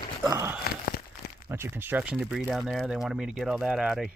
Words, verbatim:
bunch of construction debris down there. They wanted me to get all that out of